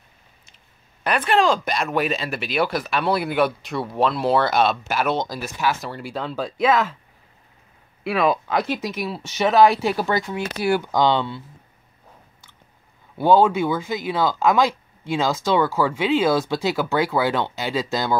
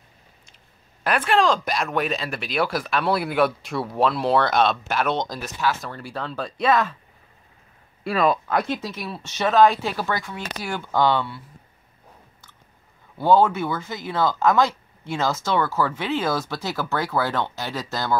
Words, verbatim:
And that's kind of a bad way to end the video, because I'm only going to go through one more uh, battle in this pass, and we're going to be done. But yeah, you know, I keep thinking, should I take a break from YouTube? Um, what would be worth it? You know, I might, you know, still record videos, but take a break where I don't edit them or